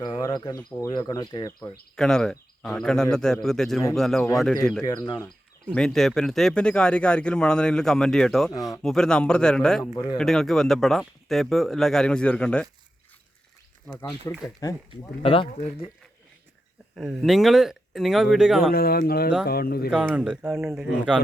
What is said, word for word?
കിണറൊക്കെ ഒന്ന് പോയി വെക്കണ തേപ്പ് കിണർ ആ കിണറിന്റെ തേപ്പ് തേച്ചിട്ട് മുമ്പ് നല്ല അവാർഡ് കിട്ടിയിട്ടുണ്ട്. മെയിൻ തേപ്പിന്റെ തേപ്പിന്റെ കാര്യം ആർക്കെങ്കിലും വേണമെന്നുണ്ടെങ്കിൽ കമന്റ് ചെയ്യട്ടോ. മൂപ്പര് നമ്പർ തരണ്ടേ, എന്നിട്ട് നിങ്ങൾക്ക് ബന്ധപ്പെടാം. തേപ്പ് എല്ലാ കാര്യങ്ങളും ചെയ്ത് തീർക്കണ്ടേ. അതാ നിങ്ങള് നിങ്ങളെ വീഡിയോ കാണാൻ കാണുന്നുണ്ട് കാണുന്നുണ്ട്